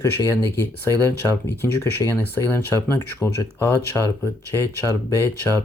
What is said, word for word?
köşegendeki sayıların çarpımı ikinci köşegendeki sayıların çarpımından küçük olacak. A çarpı C çarpı B çarpı